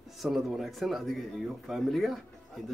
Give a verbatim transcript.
sanad wanaagsan adiga iyo familiga